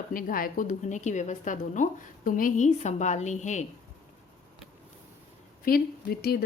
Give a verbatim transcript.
अपने गाय को दुहने की व्यवस्था दोनों तुम्हें ही संभालनी है। फिर द्वितीय